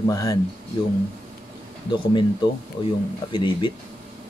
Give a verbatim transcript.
Mahan yung dokumento o yung affidavit